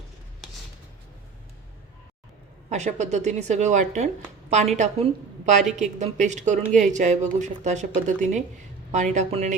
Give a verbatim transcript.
अशा पद्धतीने सगळं वाटण पाणी टाकून बारीक एकदम पेस्ट करून घ्यायची आहे। बघू शकता अशा पद्धतीने पाणी टाकून